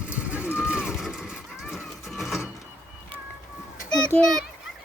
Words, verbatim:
Okay.